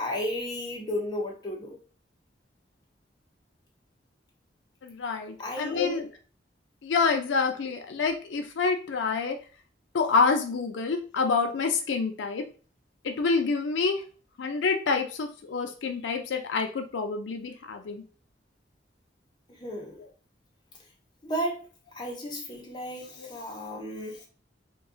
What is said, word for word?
I don't know what to do. Right. I I mean, don't. yeah, exactly. Like if I try to ask Google about my skin type, it will give me one hundred types of uh, skin types that I could probably be having. Hmm. But I just feel like um,